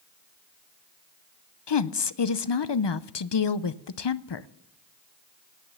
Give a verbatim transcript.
Hence, it is not enough to deal with the temper.